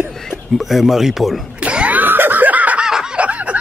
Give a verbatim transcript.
Marie-Paul.